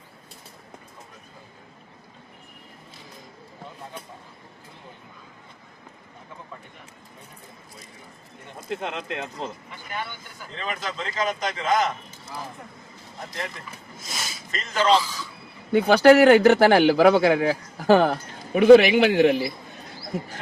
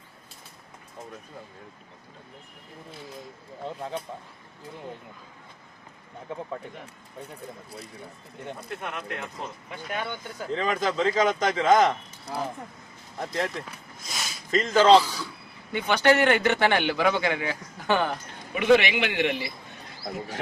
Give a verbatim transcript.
और नागप्पा नागप्पा पाटील ಸರ್ ಹತ್ತೆ ಹದಿಮೂರು ಏನೇ ಮಾಡಿ ಸರ್ ಬರೀ ಕಾಲ ಹತ್ತಾ ಇದ್ದೀರಾ ಹತ್ತೆ ಹತ್ತೆ ಫೀಲ್ ದ ರಾಕ್ ನೀವು ಫಸ್ಟ್ ಇದ್ದೀರಾ ಇದ್ರೆ ತಾನೇ ಅಲ್ಲಿ ಬರಬೇಕಾದ್ರೆ ಹುಡುಗರು ಹೆಂಗ್ ಬಂದಿದ್ರಿ ಅಲ್ಲಿ